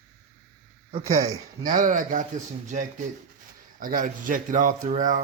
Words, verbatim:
Okay, now that I got this injected, I got it injected all throughout.